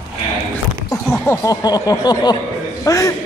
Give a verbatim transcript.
And